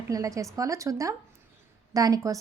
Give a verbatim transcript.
ఎలా చేసుకోవాలో చూద్దాం. దానికోసం